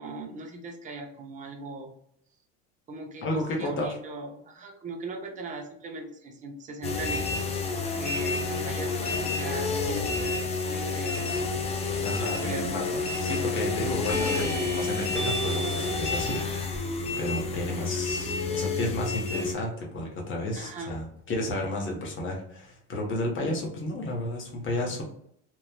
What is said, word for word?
no no sientes que haya como algo, como que no Algo que sigue un contar. hilo ajá, como que no cuenta nada, simplemente se cien se centra en que, pues, hayas pasado ya tiempo con con este Ah, bien, vale, vale. Sí, porque te digo, bueno, eh, o sea, en este caso, bueno, es es así, pero tiene más, o sea, tiene más interesante porque otra vez, o ajá, sea, quieres saber más del personaje. Pero pues del payaso, pues no, la verdad es un payaso.